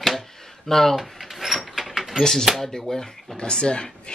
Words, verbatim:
Okay, now this is by the way, like I said,